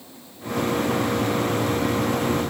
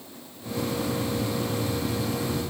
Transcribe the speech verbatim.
(no speech)